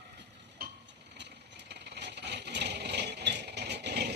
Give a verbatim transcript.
(no speech)